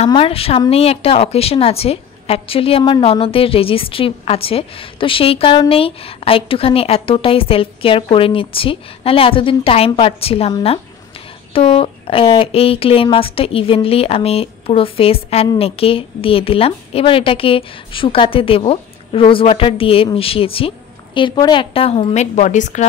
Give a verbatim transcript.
আমার সামনেই একটা অকেশন আছে, অ্যাকচুয়ালি আমার ননদের রেজিস্ট্রি আছে, তো সেই কারণেই একটুখানি এতটাই সেলফ কেয়ার করে নিচ্ছি, নাহলে এতদিন টাইম পাচ্ছিলাম না। তো এই ক্লে মাস্কটা ইভেনলি আমি পুরো ফেস অ্যান্ড নেকে দিয়ে দিলাম। এবার এটাকে শুকাতে দেব, রোজ ওয়াটার দিয়ে মিশিয়েছি। এরপরে একটা হোমমেড বডি স্ক্রাব